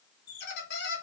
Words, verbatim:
(no speech)